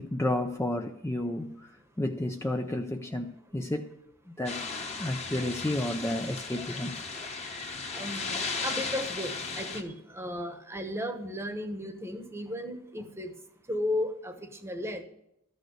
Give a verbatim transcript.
draw for you with historical fiction? Is it that accuracy or the escapism? Um, a bit of both, I think. Uh, I love learning new things, even if it's through a fictional lens.